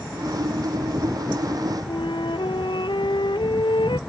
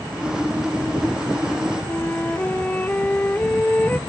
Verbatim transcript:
(no speech)